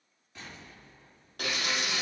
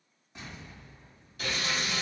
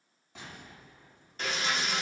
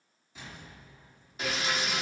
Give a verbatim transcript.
(no speech)